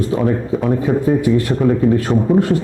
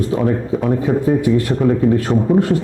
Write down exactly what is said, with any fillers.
অনেক অনেক ক্ষেত্রে চিকিৎসক হলে কিন্তু সম্পূর্ণ সুস্থ